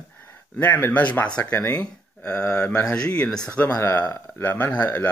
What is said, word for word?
نعمل مجمع سكني منهجية نستخدمها لمنهج